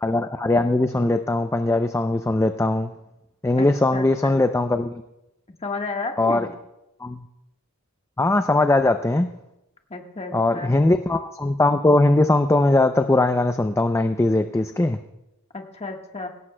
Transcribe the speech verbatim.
अगर हरियाणवी भी सुन लेता हूँ, पंजाबी सॉन्ग भी सुन लेता हूँ, इंग्लिश अच्छा सॉन्ग भी सुन अच्छा, लेता हूँ कभी। समझ आ जाते और हैं। हाँ, समझ आ जाते हैं। अच्छा और अच्छा। हिंदी सॉन्ग सुनता हूँ तो हिंदी सॉन्ग तो मैं ज़्यादातर पुराने गाने सुनता हूँ, नाइन्टीज एट्टीज के। अच्छा अच्छा।